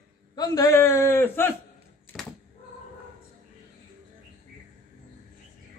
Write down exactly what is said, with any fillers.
कंधे सस